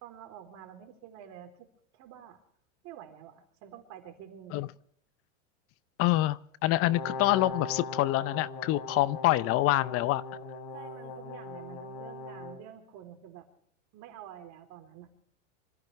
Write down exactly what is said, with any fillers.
ตอนเราออกมาเราไม่ได้คิดอะไรเลยคิดแค่ว่าไม่ไหวแล้วอ่ะฉันต้องไปจากที่นี่เออเอออันนั้นอันนี้คือต้องอารมณ์แบบสุดทนแล้วนะเนี่ยคือพร้อมปล่อยแล้ววางแล้วอ่ะใช่มันทุกอย่างเลยมันเรื่องงานเรื่องคนคือแบบไม่เอาอะไรแล้วตอนนั้นอ่ะ